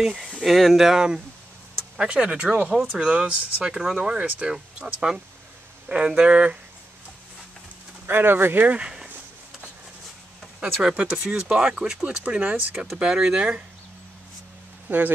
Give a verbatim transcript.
And um, I actually had to drill a hole through those so I could run the wires too. So that's fun. And they're right over here. That's where I put the fuse block, which looks pretty nice. Got the battery there. There's a